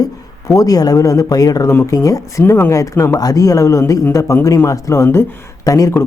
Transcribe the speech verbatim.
போதிய அளவில் வந்து பயிரிடுறது முக்கியங்க. சின்ன வெங்காயத்துக்கு நம்ம அதிக அளவில் வந்து இந்த பங்குனி மாதத்தில் வந்து தண்ணீர் கொடுக்கணும்.